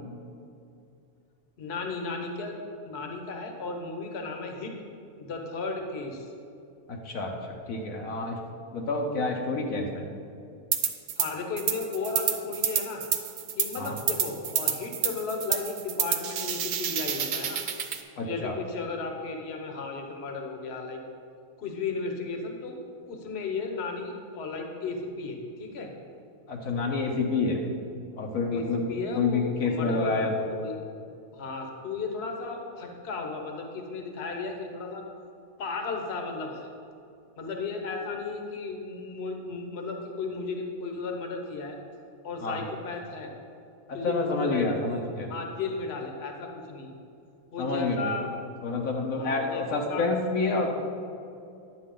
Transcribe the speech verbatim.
नानी नानी का नानी का है, और मूवी का नाम है हिट द थर्ड केस। अच्छा अच्छा ठीक है। आ, बताओ क्या स्टोरी क्या है इसमें। हाँ देखो, इसमें ओवरऑल स्टोरी ये है ना कि हाँ। मतलब देखो, और हिट मतलब लाइक एक डिपार्टमेंट जैसे सीबीआई होता है ना। जैसे अच्छा कुछ अगर आपके एरिया में, हाँ जैसे मर्डर हो गया, लाइक कुछ भी इन्वेस्टिगेशन, तो उसमें ये नानी और लाइक एसीपी है, ठीक है। अच्छा, नानी एसीपी है और फिर मतलब एसीपी है, और कोई भी वो केस मर्डर वगैरह आया तो। भाई, हाँ तो ये थोड़ा सा भटका हुआ, मतलब कि इसमें दिखाया गया है कि थोड़ा सा पागल सा मतलब है। मतलब ये ऐसा नहीं है कि मु- मु- मतलब कि कोई मुजरिम कोई अगर मर्डर किया है और हाँ। साइकोपैथ है तो ये अच्छा मैं उसको समझ गया लाइक समझ गया। हाँ जेल में डाले, ऐसा कुछ नहीं है। वो समझ गया जैसा, मैं। थोड़ा सा मतलब हाँ वो जैसा काम, सस्पेंस भी है और